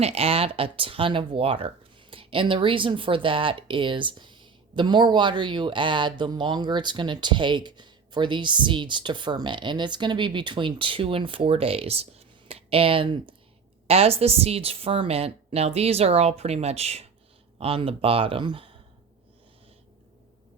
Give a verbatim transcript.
going to add a ton of water. And the reason for that is the more water you add, the longer it's going to take for these seeds to ferment. And it's going to be between two and four days. And as the seeds ferment, now these are all pretty much on the bottom.